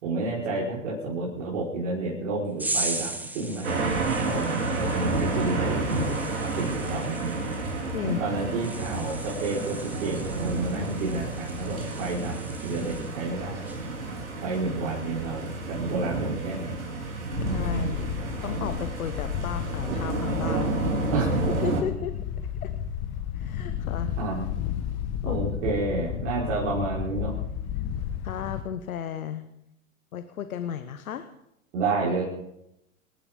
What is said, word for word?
ผมไม่แน่ใจถ้าเกิดสมมติระบบอินเทอร์เน็ตล่มหรือไฟดับขึ้นมาตอนนั้นที่ข่าวสเปนตัวเก่งผมมานั่งจินตนาการว่าไฟดับอินเทอร์เน็ตใช้ไม่ได้ไฟหนึ่งวันนี้เราแต่โบราณผมแค่ใช่ต้องออกไปคุยกับป้าขายข้าวทางบ้านค่ะโอเคน่าจะประมาณนี้เนาะค่ะคุณแฟร์ไว้คุยกันใหม่นะคะได้เลย